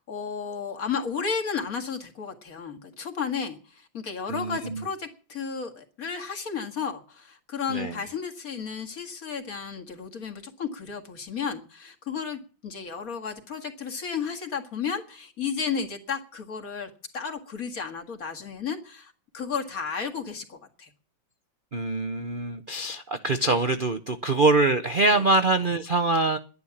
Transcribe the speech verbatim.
어 아마 올해는 안 하셔도 될 것 같아요. 그러니까 초반에 그러니까 여러 가지 음. 프로젝트를 하시면서 그런 네. 발생될 수 있는 실수에 대한 이제 로드맵을 쪼끔 그려 보시면 그거를 인제 여러 가지 프로젝트를 수행하시다 보면 이제는 이제 딱 그거를 따로 그리지 않아도 나중에는 그걸 다 알고 계실 것 같아요. 음. 아 그렇죠. 아무래도 또 그거를 네. 해야만 하는 상황